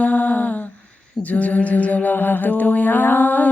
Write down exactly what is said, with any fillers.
जुळजुळ वाहतो या